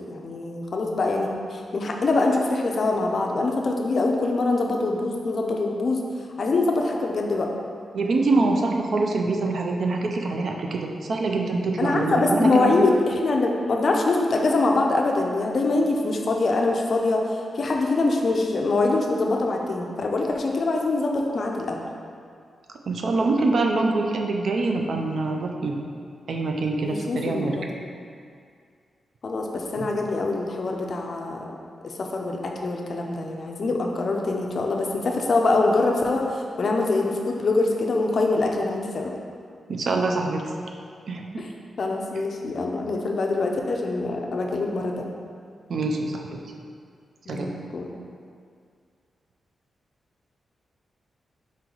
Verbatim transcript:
يعني خلاص بقى يعني من حقنا بقى نشوف رحله سوا مع بعض، بقى لنا فتره طويله قوي كل مره نظبط وتبوظ نظبط وتبوظ. عايزين نظبط حاجه بجد بقى. يا بنتي ما هو سهل خالص الفيزا والحاجات دي، انا حكيت لك عليها قبل كده، سهله جدا انا تطلع عارفه، بس وعندنا كمان. المواعيد احنا اللي ما بنعرفش نظبط اجازه مع بعض ابدا، يعني دايما انت مش فاضيه انا مش فاضيه، في حد فينا مش مش مواعيده مش متظبطه مع التاني، فانا بقول لك عشان كده بقى عايزين نظبط ميعاد الاول. ان شاء الله ممكن بقى اللونج ويك اند الجاي نبقى نروح فيه اي مكان كده في نشوف السريع ونرجع. والله. خلاص، بس انا عجبني قوي الحوار بتاع السفر والاكل والكلام ده، يعني عايزين نبقى نكرره تاني ان شاء الله، بس نسافر سوا بقى ونجرب سوا ونعمل زي الفود بلوجرز كده ونقيم الاكل انا وانت سوا. ان شاء الله يا صاحبتي. خلاص ماشي، يلا نقفل بقى دلوقتي عشان ابقى اكلمك مره تانيه. ماشي يا صاحبتي. سلام. يلا.